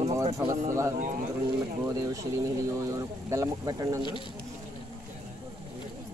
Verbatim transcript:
బెల్లముక్క పెట్టండి అందరూ.